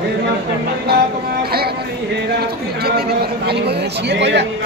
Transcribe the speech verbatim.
Ayo, coba ini, ini, ini,